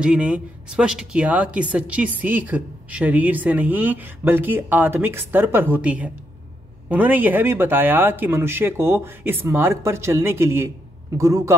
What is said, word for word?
जी ने स्पष्ट किया कि सच्ची सीख शरीर से नहीं बल्कि आत्मिक स्तर पर होती है। उन्होंने यह भी बताया कि मनुष्य को इस मार्ग पर चलने के लिए गुरु का